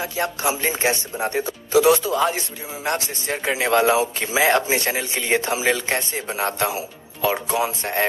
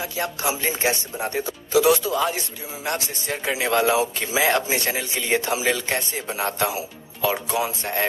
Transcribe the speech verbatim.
कि आप थंबनेल कैसे बनाते हैं। तो, तो दोस्तों आज इस वीडियो में मैं आपसे शेयर करने वाला हूं कि मैं अपने चैनल के लिए थंबनेल कैसे बनाता हूं और कौन सा ऐप